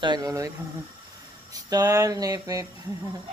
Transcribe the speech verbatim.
Start ulit. Start, nipip.